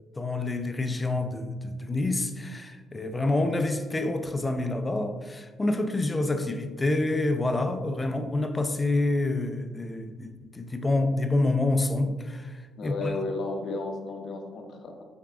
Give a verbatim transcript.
dans les, les régions de, de, de Nice. Et vraiment, on a visité autres amis là-bas. On a fait plusieurs activités. Voilà, vraiment, on a passé euh, des, des- des bons, des bons moments ensemble. Et Ouais, voilà. ouais, l'ambiance, l'ambiance entre